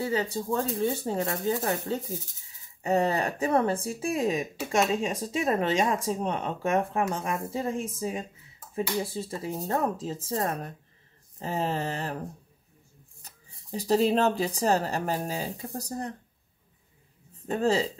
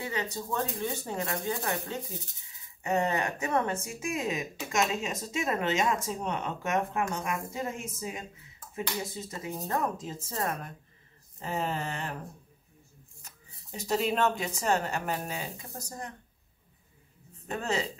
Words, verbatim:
Det der til hurtige løsninger, der virker øjeblikkeligt. Uh, og det må man sige, det, det gør det her. Så det er der noget, jeg har tænkt mig at gøre fremadrettet. Det er da helt sikkert. Fordi jeg synes, at det er enormt irriterende. Uh, jeg synes, det er enormt irriterende, at man... Uh, kan du se her? Jeg ved,